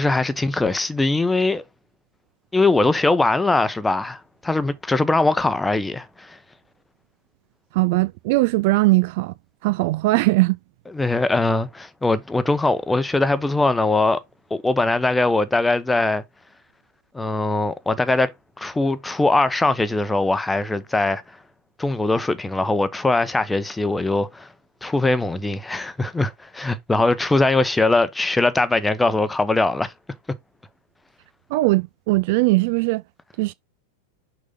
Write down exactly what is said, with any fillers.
实还是挺可惜的，因为因为我都学完了，是吧？他是没只是不让我考而已。好吧，六是不让你考，他好坏呀。那些嗯，我我中考我学的还不错呢，我我我本来大概我大概在嗯，我大概在初初二上学期的时候，我还是在中游的水平，然后我初二下学期我就突飞猛进，然后初三又学了学了大半年，告诉我考不了了。哦，我我觉得你是不是就是